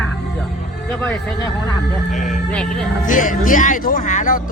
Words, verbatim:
น้ำเดี๋ยวจะไปใช้ในห้องน้ำเดี๋ยวแรกเลยที่ที่ไอ้โทรหาเรา